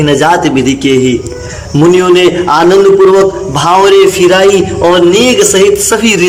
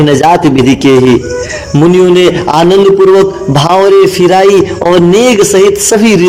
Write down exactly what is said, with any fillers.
नजात भी दिखे ही। मुनियों ने आनंद पूर्वक भांवरे फिराई और नेक सहित सभी